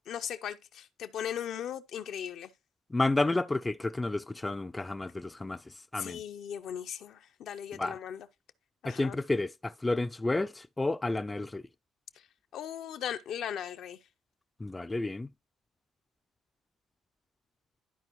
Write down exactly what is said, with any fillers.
no sé, cuál, te ponen un mood increíble. Mándamela porque creo que no lo he escuchado nunca jamás de los jamases. Amén. Sí, es buenísimo. Dale, yo te lo Va. mando. ¿A quién Ajá. prefieres? ¿A Florence Welch o a Lana del Rey? Uh, Dan- Lana del Rey. Vale, bien.